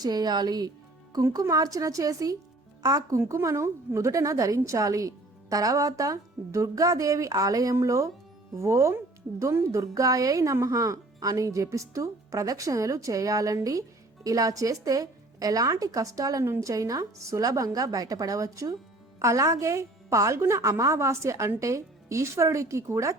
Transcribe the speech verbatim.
చేయాలి. కుంకుమార్చన చేసి ఆ కుంకుమను నుదుటన ధరించాలి. తర్వాత దుర్గాదేవి ఆలయంలో ఓం దుం దుర్గాయై నమః అని జపిస్తూ ప్రదక్షిణలు చేయాలండి. ఇలా చేస్తే ఎలాంటి కష్టాల నుంచైనా సులభంగా బయటపడవచ్చు. అలాగే పాల్గొన అమావాస్య అంటే ఈశ్వరుడికి కూడా